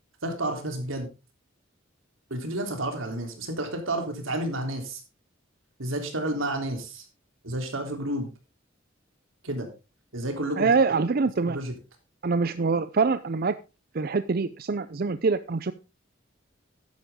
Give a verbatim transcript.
محتاج تعرف ناس بجد. الفريلانس هتعرفك على ناس، بس انت محتاج تعرف بتتعامل مع ناس ازاي، تشتغل مع ناس ازاي، تشتغل في جروب كده، ازاي كلكم آه على فكره انت ما- بروجكت. انا مش مغ- فعلا انا معاك في الحته دي، بس انا زي ما قلت لك انا مش